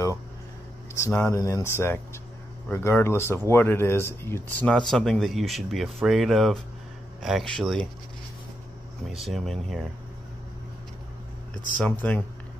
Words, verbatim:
It's not an insect. Regardless of what it is, it's not something that you should be afraid of. Actually, let me zoom in here. It's something